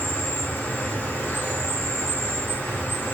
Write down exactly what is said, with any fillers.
(no speech)